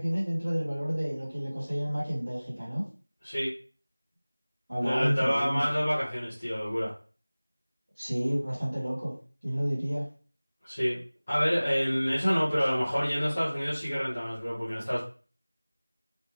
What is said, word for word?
Tienes dentro del valor de lo que le costaría el Mac en Bélgica, ¿no? Sí. Le rentaba más las vacaciones, tío, locura. Sí, bastante loco. ¿Quién lo diría? Sí. A ver, en eso no, pero a lo mejor yendo a Estados Unidos sí que renta más, bro, porque en Estados